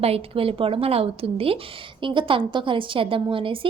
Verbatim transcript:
బయటికి వెళ్ళిపోవడం అలా అవుతుంది. ఇంకా తనతో కలిసి చేద్దాము అనేసి